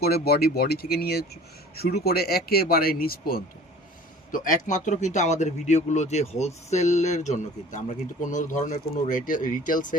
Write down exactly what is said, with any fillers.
করে body body থেকে নিয়ে শুরু করে একেবারে নিচ পর্যন্ত। তো একমাত্র কিন্তু আমাদের ভিডিওগুলো যে হোলসেলের জন্য, কিন্তু আমরা কিন্তু কোনো ধরনের কোনো রিটেল